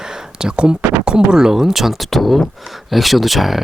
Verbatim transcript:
자, 콤보, 콤보를 넣은 전투도 액션도 잘